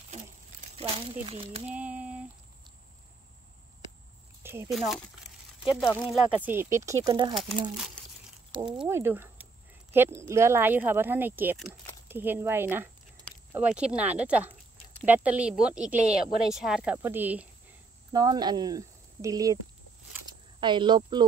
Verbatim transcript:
วางดีๆแน่โอเคพี่น้องเจ็ดดอกนี่แล้วก็สิปิดคลิปกันด้วยค่ะพี่น้องโอ้ยดูเฮ็ดเหลือลายอยู่ค่ะเพราะท่านในเก็บที่เห็นไว้นะเอาไว้คลิปหนาด้วยจ้ะแบตเตอรี่บดอีกแล้วบ่ได้ชาร์จค่ะพอดีนอนอันดีลีทไอ้ลบ